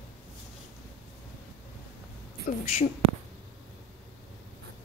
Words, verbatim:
Oh shoot.